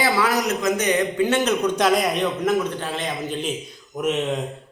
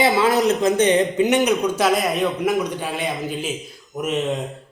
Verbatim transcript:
மாணவர்களுக்கு வந்து பின்னங்கள் கொடுத்தாலே ஐயோ பின்னம் கொடுத்துட்டாங்களே அப்படின்னு சொல்லி ஒரு